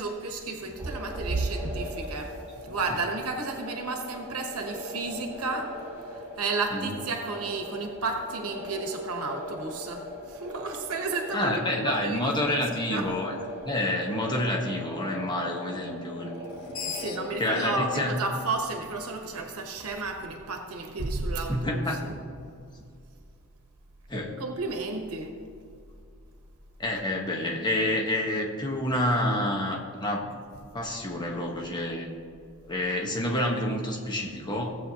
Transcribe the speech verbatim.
Doppio schifo in tutte le materie scientifiche. Guarda, l'unica cosa che mi è rimasta impressa di fisica è la tizia con i, con i pattini in piedi sopra un autobus. Ah, beh, dai, il modo relativo. Eh, il modo relativo non è male come esempio. Sì, non mi ricordo tizia... cosa fosse, mi ricordo solo che c'era questa scema con i pattini in piedi sull'autobus. eh. Complimenti. Eh, eh, beh, è, è più una, una passione proprio, cioè, eh, essendo per un ambito molto specifico,